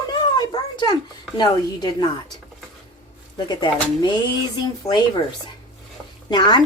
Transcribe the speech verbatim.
no, I burnt them. No, you did not. Look at that. Amazing flavors. Now, I'm